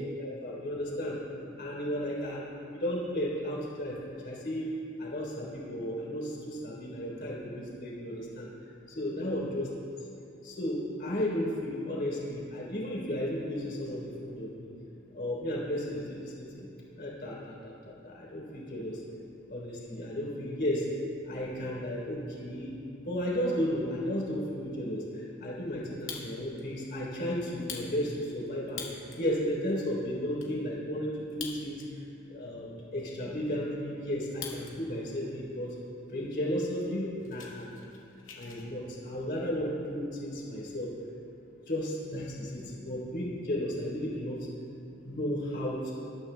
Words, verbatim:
um you understand, and they were like, ah, you don't learn how to drive finish. I see, I don't sabi, but I know too sabi na your time go use learn, you understand. So that was just it. So I don't feel, honestly, I, even if you are even using some of the photo, or me and person using the same thing, eh, da, da, da, da, da, I don't feel jealous. Honestly, I don't feel, yes, I can like, okay, but I just don't know. I just don't feel jealous. I do my thing at my own pace. I try to my best to survive. And yes, in the terms of developing, like wanting to do things um, extravagantly, yes, I can put myself in, but being jealous of you, nah, nah, nah. I am not. I would rather want to do things myself. Just that is it. But being jealous, I really do not know how to.